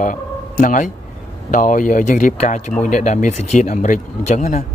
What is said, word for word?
năng ấy đòi dương điệp ca cho môi nệ đàm miên sinh chiên Amerik chẳng na